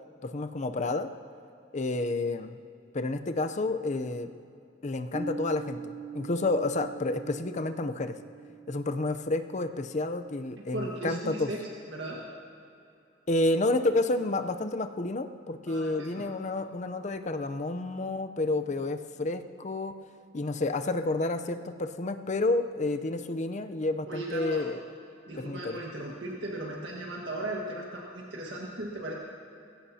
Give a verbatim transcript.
perfumes como Prada, eh, pero en este caso eh, le encanta a toda la gente, incluso, o sea, pre- específicamente a mujeres. Es un perfume fresco, especiado, que le Porque es encanta a todos. unisex, ¿verdad? Eh, no, en este caso es ma- bastante masculino Ah, porque tiene entiendo. una, una nota de cardamomo, pero, pero es fresco y no sé, hace recordar a ciertos perfumes, pero eh, tiene su línea y es Oye, Carlos, bastante discúlpame por definitorio. interrumpirte, pero me están llamando ahora. El tema está muy interesante, ¿te parece?